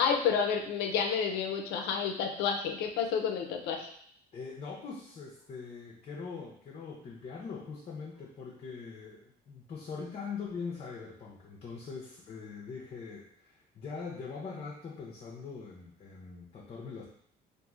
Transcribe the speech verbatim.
Ay, pero a ver, me, ya me desvié mucho. Ajá, el tatuaje. ¿Qué pasó con el tatuaje? Eh, no, pues este, quiero, quiero pimpearlo justamente porque pues ahorita ando bien cyberpunk. Entonces eh, dije, ya llevaba rato pensando en, en tatuarme las